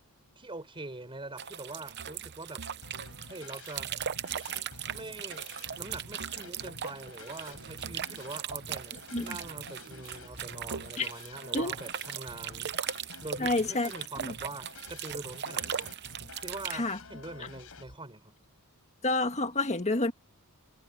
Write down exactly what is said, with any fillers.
ที่โอเคในระดับที่แบบว่ารู้สึกว่าแบบเฮ้ยเราจะไม่น้ำหนักไม่ขึ้นเยอะเกินไปหรือว่าใช้ชีวิตที่แบบว่าเอาแต่นั่งเอาแต่กินเอาแต่นอนอะไรประมาณนี้หรือว่าเอาแต่ทำงานโดยที่ไม่มีความแบบว่ากระตือรือร้นขนาดนั้นคิดว่าเห็นด้วยไหมในในข้อนี้ครับก็ก็เห็นด้วย